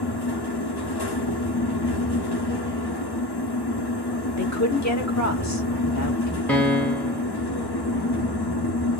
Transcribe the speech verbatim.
They couldn't get across without people.